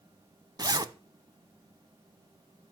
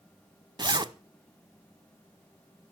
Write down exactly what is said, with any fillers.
(no speech)